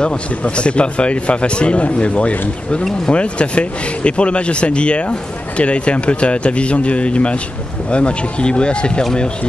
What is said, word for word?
C'est pas facile. C'est pas, pas facile. Voilà, mais bon, il y avait un petit peu de monde. Oui, tout à fait. Et pour le match de samedi hier, quelle a été un peu ta, ta vision du, du match? Ouais, match équilibré, assez fermé aussi.